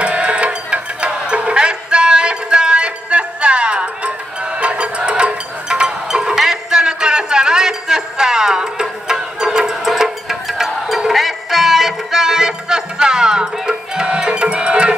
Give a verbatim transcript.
Essa, essa, essa, essa. Essa no corazón, essa, essa. Essa, essa, essa, essa.